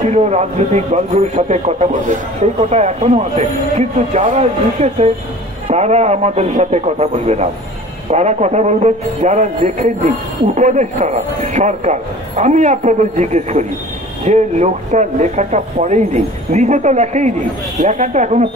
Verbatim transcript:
ছিল রাজনৈতিক দলগুলোর সাথে কথা বলবে, এই কথা এখনো আছে, কিন্তু যারা লিখেছে তারা আমাদের সাথে কথা বলবে না। তারা কথা বলবে যারা লেখেননি, উপদেষ্টারা, সরকার। আমি আপনাদের জিজ্ঞেস করি, যে লোকটা লেখাটা পড়েইনি, নিজে তো লেখেইনি, লেখাটা এখনো